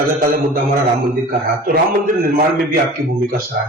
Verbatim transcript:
ताजा ताजा मुद्दा हमारा राम मंदिर का है, तो राम मंदिर निर्माण में भी आपकी भूमिका सराहनीय